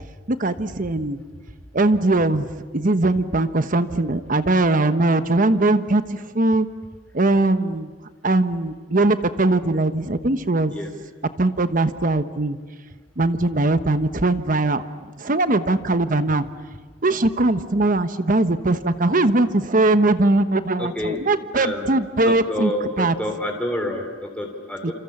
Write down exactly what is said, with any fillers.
Look at this um, M D of, is it Zenith Bank or something, Adara or Marriage, one very beautiful um, um, yellow purple lady like this. I think she was yes. appointed last year as the managing director, and it went viral. Someone of that caliber now, if she comes tomorrow and she buys a Tesla car, who is going to say maybe maybe okay. not to? Nobody dare think that. Doctor Adora, Doctor Adora.